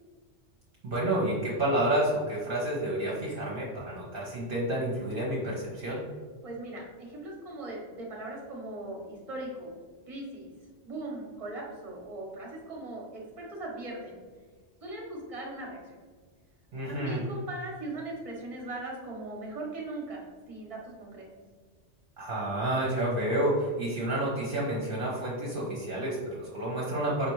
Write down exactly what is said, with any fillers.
Bueno, ¿y en qué palabras o qué frases debería fijarme para notar si intentan influir en mi percepción? Pues mira, ejemplos como de, de palabras como histórico, crisis, boom, colapso o frases como expertos advierten suelen buscar una reacción. También Ujú. compara si usan expresiones vagas como mejor que nunca, sin datos concretos. Ah, ya veo. Y si una noticia menciona fuentes oficiales, pero solo muestra una parte